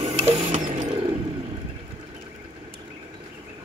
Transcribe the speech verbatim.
(no speech)